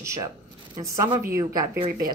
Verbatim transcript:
relationship. And some of you got very bad